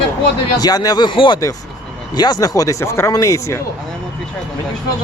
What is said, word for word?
Я не виходив. Я знаходився в крамниці.